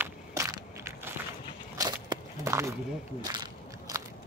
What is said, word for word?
direto.